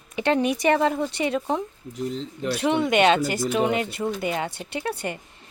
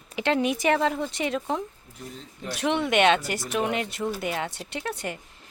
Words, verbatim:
এটা নিচে আবার হচ্ছে এরকম ঝুল দেয়া আছে, স্টোনের ঝুল দেয়া আছে, ঠিক আছে।